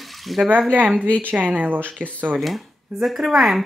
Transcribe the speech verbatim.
Добавляем две чайные ложки соли. Закрываем